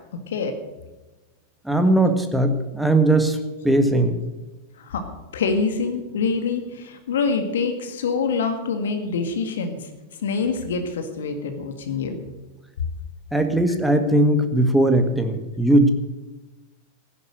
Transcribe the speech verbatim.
Okay. I'm not stuck, I'm just pacing. Huh, pacing? Really? Bro, it takes so long to make decisions. Snails get frustrated watching you. At least I think before acting. You